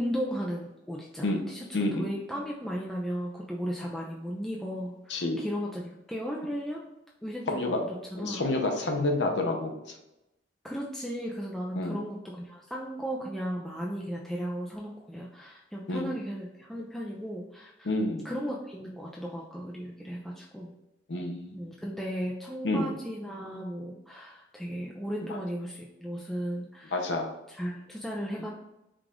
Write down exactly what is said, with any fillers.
운동하는 옷 있잖아. 음, 티셔츠 음, 같은 거 음. 땀이 많이 나면 그것도 오래 잘 많이 못 입어. 그치. 길어봤자 육 개월, 일 년? 위생적으로 안 소녀가, 좋잖아. 소녀가 삭는다더라고. 그렇지. 그래서 나는 그런 음, 것도 그냥 싼 거 그냥 많이 그냥 대량으로 사놓고 그냥 그냥 편하게 음, 그냥 이렇게 하는 편이고 음, 그런 것도 있는 것 같아. 너가 아까 의류 얘기를 해가지고. 음, 음, 근데 음. 청바지나 뭐 되게 오랫동안 맞, 입을 수 있는 옷은 맞아. 잘 투자를 해가